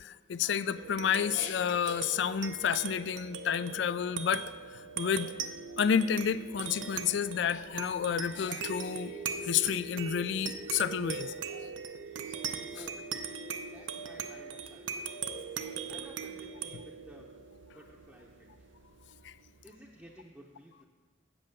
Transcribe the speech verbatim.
It's like the premise uh, sound fascinating, time travel, but with unintended consequences that you know uh, ripple through history in really subtle ways. That's why I love sci-fi. I love everything with the butterfly effect. Is it getting good reviews?